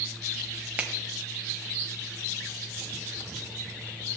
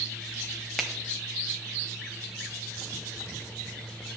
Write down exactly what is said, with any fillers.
(no speech)